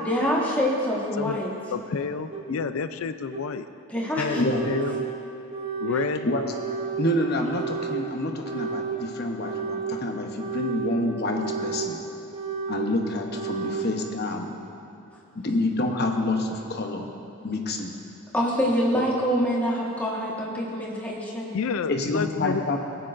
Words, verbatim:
They have shades of Some, white. A pale? Yeah, they have shades of white. They have pale, pale, red. What? No, no, no. I'm not talking. I'm not talking about different white. I'm talking about if you bring one white person and look at from the face down, then you don't have lots of color mixing. Also, you like women that have got hyperpigmentation? Yeah, it's not hyper.